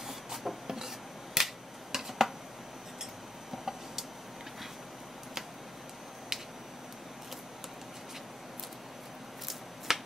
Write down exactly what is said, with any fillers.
(no speech)